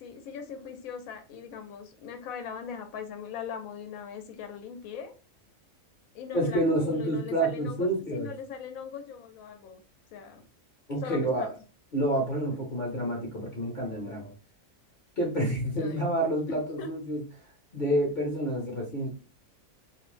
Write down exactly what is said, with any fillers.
Si, si yo soy juiciosa y digamos, me acabé la bandeja paisa, me la lamo de una vez y ya la limpié. Y no, es que no son tus platos sucios. Si no le salen hongos, yo lo hago. O sea, ok, lo va, lo va a poner un poco más dramático porque me encanta el drama. ¿Qué prefieres, lavar los platos sucios de personas recién